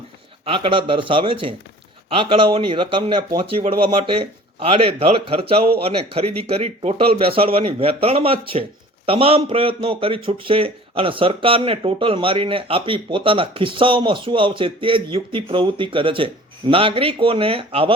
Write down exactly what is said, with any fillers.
આંકડા દર્શાવે છે. આંકડાઓની રકમને પહોંચી વળવા માટે આડેધડ ખર્ચાઓ અને ખરીદી કરી ટોટલ બેસાડવાની વેતરણમાં જ છે. તમામ પ્રયત્નો કરી છૂટશે અને સરકારને ટોટલ મારીને આપી પોતાના ખિસ્સાઓમાં શું આવશે તે જ યુક્તિ પ્રવૃત્તિ કરે છે. નાગરિકોને આવા